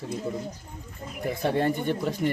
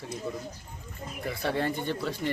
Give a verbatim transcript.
सगळीकडून तर सगळ्यांचे जे प्रश्न